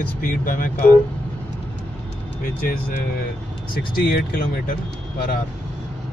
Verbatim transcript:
speed by my car, which is uh, sixty-eight kilometers per hour.